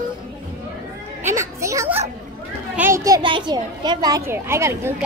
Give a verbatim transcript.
Emma, say hello. Hey, get back here. Get back here. I gotta go.